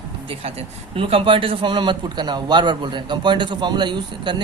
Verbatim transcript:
दिखाते हैं। दोनों कंपाउंडर्स का फॉर्मूला मत पुट करना, बार बार बोल रहे हैं। कंपाउंडर्स का फॉर्मूला यूज करने